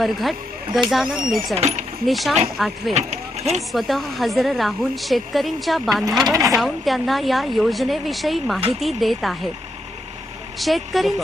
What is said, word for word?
परघट गजानन निचळ निशांत आठवे हे स्वतः हजर राहून शेतकऱ्यांच्या बांधावर जाऊन त्यांना या योजनेविषयी माहिती देत आहेत. शेतकरी